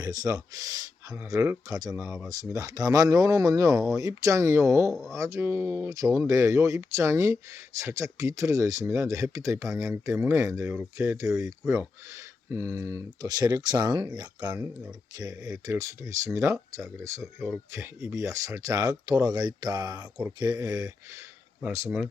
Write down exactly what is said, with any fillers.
해서 하나를 가져 나와 봤습니다. 다만 요 놈은요 입장이요 아주 좋은데 요 입장이 살짝 비틀어져 있습니다. 이제 햇빛의 방향 때문에 이제 이렇게 되어 있고요. 음, 또 세력상 약간 이렇게 될 수도 있습니다. 자, 그래서 이렇게 입이 살짝 돌아가 있다. 그렇게 에, 말씀을